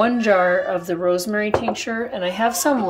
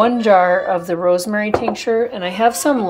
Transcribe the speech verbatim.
one jar of the rosemary tincture, and I have some